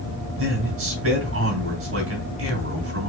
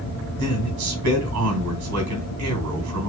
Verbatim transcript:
Then it sped onwards like an arrow from